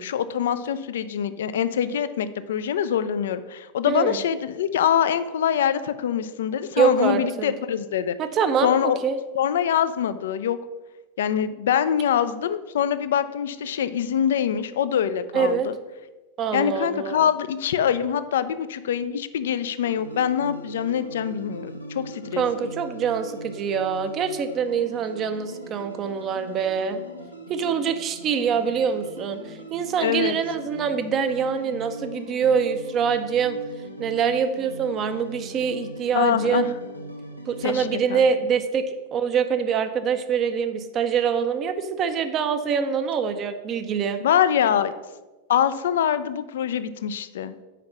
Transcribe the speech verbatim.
Şu otomasyon sürecini, eee, entegre etmekte projeme zorlanıyorum. O da bana Hıı. şey dedi ki, "A, en kolay yerde takılmışsın." dedi. "Tamam, Yok onu birlikte artık. yaparız." dedi. Ha, tamam, Sonra o okay. sonra yazmadı. Yok, yani ben yazdım, sonra bir baktım, işte, şey, izindeymiş, o da öyle Evet. kaldı. Yani Allah kanka Allah. kaldı iki ayım, hatta bir buçuk ayım, hiçbir gelişme yok. Ben ne yapacağım, ne edeceğim bilmiyorum. Çok Kanka stresliyim. çok can sıkıcı ya. Gerçekten de insanın canını sıkan konular be. Hiç olacak iş değil ya, biliyor musun? İnsan gelir en Evet. azından bir der yani nasıl gidiyor Yusracığım, neler yapıyorsun, var mı bir şeye Ah, ihtiyacın? ah. Bu sana Keşke birine kanka. destek olacak hani bir arkadaş verelim, bir stajyer alalım. Ya bir stajyer daha alsa yanına ne olacak bilgili? Var ya, s alsalardı bu proje bitmişti.